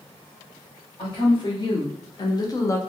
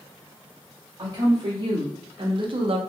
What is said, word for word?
I come for you and a little love